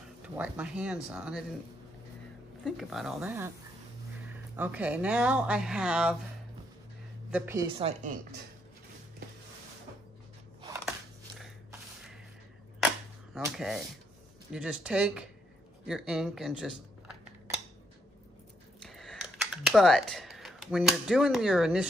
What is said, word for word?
to wipe my hands on. I didn't think about all that. Okay, now I have the piece I inked. Okay, you just take your ink and just, but when you're doing your initial